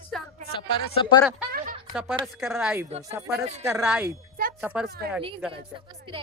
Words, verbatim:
Sa para sa para sa para subscribe, sa para subscribe, sa para subscribe.